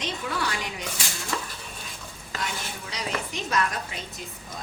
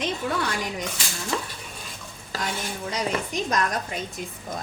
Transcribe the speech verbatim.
ఇప్పుడు ఆనియన్ వేస్తున్నాను. ఆనియన్ కూడా వేసి బాగా ఫ్రై చేసుకోవాలి.